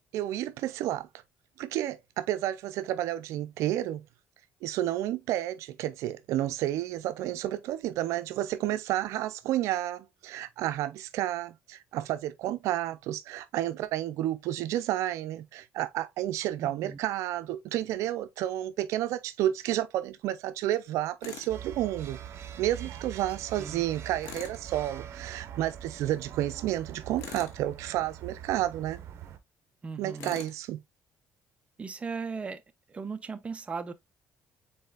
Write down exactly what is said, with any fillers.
eu ir para esse lado. Porque, apesar de você trabalhar o dia inteiro, isso não impede, quer dizer, eu não sei exatamente sobre a tua vida, mas de você começar a rascunhar, a rabiscar, a fazer contatos, a entrar em grupos de design, a a a enxergar o mercado, tu entendeu? São pequenas atitudes que já podem começar a te levar para esse outro mundo, mesmo que tu vá sozinho, carreira solo, mas precisa de conhecimento, de contato, é o que faz o mercado, né. Como é que tá Uhum. isso? Isso é eu não tinha pensado.